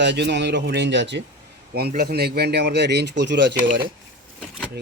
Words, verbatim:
তার জন্য অনেক রকম রেঞ্জ আছে। ওয়ানপ্লাসের নেক ব্যান্ডে আমার কাছে রেঞ্জ প্রচুর আছে। এবারে